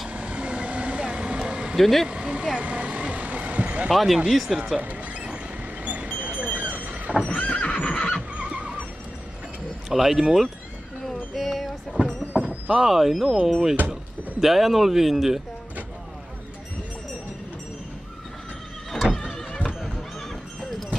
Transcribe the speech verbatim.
Где они? А, не Бистрица. L'hai di mult? Nu, de o săptămână. Hai, nu, uite. De aia nu-l vinde. Da.